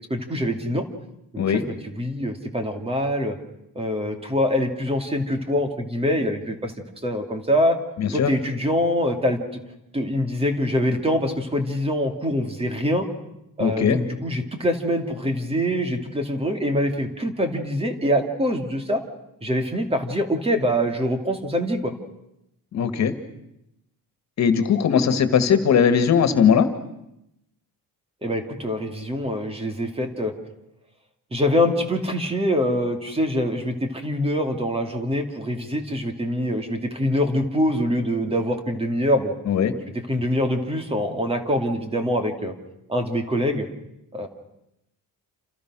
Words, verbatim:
Parce que du coup, j'avais dit: «Non». Le chef m'a Oui. dit: «Oui, heu, c'est pas normal, heu, toi elle est plus ancienne que toi» entre guillemets, il avait fait passer pour ça comme ça. Bien «Toi, tu es sûr. étudiant, heu, tu as le t te» il me disait que j'avais le temps parce que soi-disant en cours on faisait rien. Heu, donc OK. du coup, j'ai toute la semaine pour réviser, j'ai toute la semaine pour truc et il m'avait fait culpabiliser et à cause de ça, j'avais fini par dire: «OK, bah, je reprends son samedi, quoi». OK. Et du coup, comment ça s'est passé pour les révisions à ce moment-là? Et bah, écoute, heu, révisions, heu, je les ai faites, heu j'avais un petit peu triché, heu, tu sais, je je m'étais pris une heure dans la journée pour réviser, tu sais, je m'étais mis, heu, je m'étais pris une heure de pause au lieu de d'avoir qu'une demi heure. Bon, je Oui. m'étais pris une demi heure de plus en en accord bien évidemment avec, heu, un de mes collègues, heu